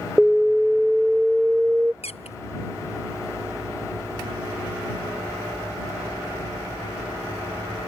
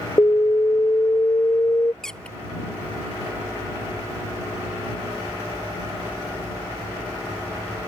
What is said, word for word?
(no speech)